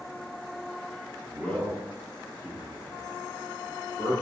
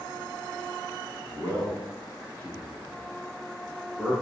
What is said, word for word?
Well,